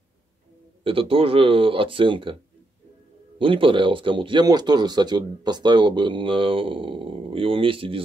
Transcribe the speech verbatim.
Это тоже оценка. Ну, не понравилось кому-то. Я, может, тоже, кстати, вот поставила бы на его месте дизлайк.